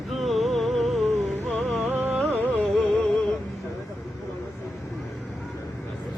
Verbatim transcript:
(no speech)